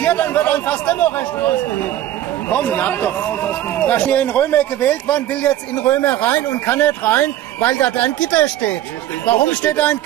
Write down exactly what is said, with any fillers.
Hier, dann wird ein fast Demorecht ausgehebelt. Komm, ihr habt doch. Was hier in Römer gewählt worden, will jetzt in Römer rein und kann nicht rein, weil da ein Gitter steht. Warum steht da ein